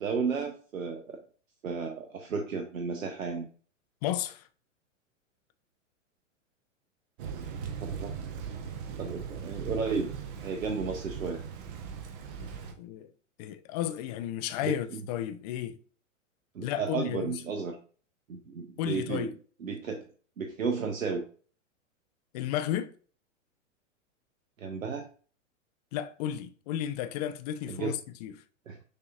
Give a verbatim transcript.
دولة في في أفريقيا من مساحة يعني. مصر. طب طب قريب، هي جنب مصر شوية. إيه أص... يعني مش عارف. طيب ايه؟ لا قول لي يا أكبر مش يوسف. أصغر. قول لي بي بي طيب. بيك- بيتكلموا فرنساوي. المغرب. جنبها. لا قول لي قول لي انت كده، انت اديتني فرص الجز... كتير.